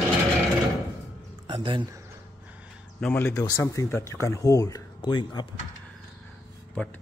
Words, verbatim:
And then normally there was something that you can hold going up, but